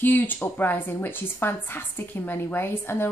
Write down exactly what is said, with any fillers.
huge uprising, which is fantastic in many ways, and there